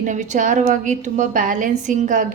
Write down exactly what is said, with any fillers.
ವಿಚಾರವಾಗಿ ತುಂಬ ಬ್ಯಾಲೆನ್ಸಿಂಗ್ ಆಗಿ